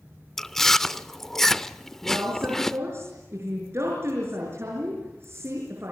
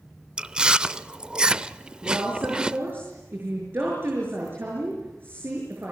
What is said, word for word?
We're all set for us? If you don't do as I tell you, see if I